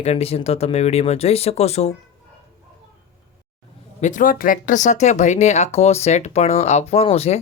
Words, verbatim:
Condition તો તમે વિડીયોમાં જોઈ શકો છો। મિત્રો, આ ટ્રેક્ટર સાથે ભાઈને આખો સેટ પણ આપવાનો છે।